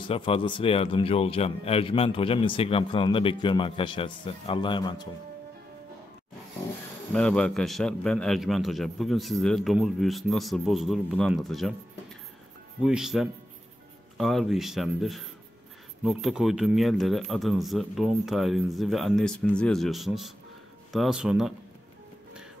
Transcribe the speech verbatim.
Fazlasıyla yardımcı olacağım. Ercüment Hocam Instagram kanalında bekliyorum arkadaşlar size. Allah'a emanet olun. Merhaba arkadaşlar, ben Ercüment Hoca. Bugün sizlere domuz büyüsü nasıl bozulur bunu anlatacağım. Bu işlem ağır bir işlemdir. Nokta koyduğum yerlere adınızı, doğum tarihinizi ve anne isminizi yazıyorsunuz. Daha sonra